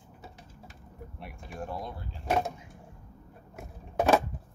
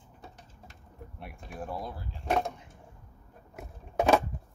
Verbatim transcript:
I get to do that all over again.